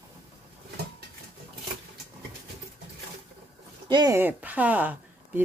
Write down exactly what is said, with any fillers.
깨, 파,